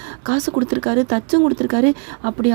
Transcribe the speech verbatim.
காசு கொடுத்துருக்காரு, தச்சும் கொடுத்துருக்காரு. அப்படி